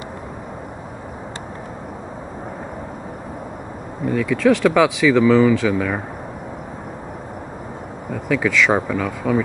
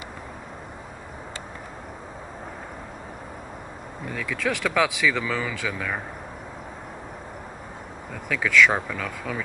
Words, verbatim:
And you could just about see the moons in there. I think it's sharp enough. Let me